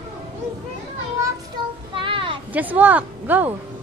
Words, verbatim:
Walk so fast. Just walk. Go.